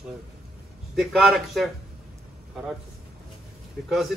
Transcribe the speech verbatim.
The character. Because